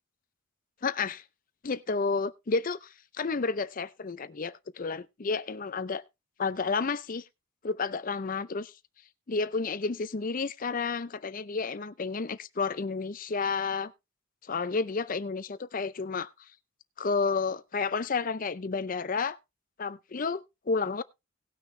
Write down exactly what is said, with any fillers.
Heeh, gitu. Dia tuh kan member GOT7 kan dia kebetulan. Dia emang agak agak lama sih, grup agak lama. Terus dia punya agensi sendiri sekarang. Katanya dia emang pengen explore Indonesia. Soalnya dia ke Indonesia tuh kayak cuma ke kayak konser kan kayak di bandara, tampil, pulang.